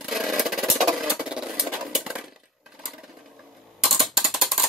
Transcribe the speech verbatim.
(no speech)